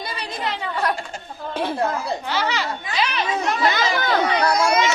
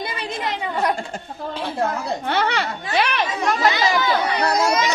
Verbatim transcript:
বেরিয়ে যায় না